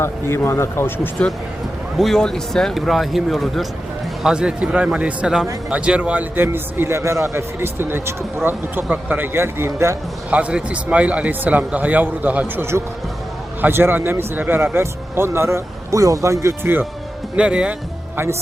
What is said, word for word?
imana kavuşmuştur. Bu yol ise İbrahim yoludur. Hazreti İbrahim Aleyhisselam Hacer validemiz ile beraber Filistin'den çıkıp bu topraklara geldiğinde Hazreti İsmail Aleyhisselam daha yavru, daha çocuk, Hacer annemiz ile beraber onları bu yoldan götürüyor. Nereye? Hani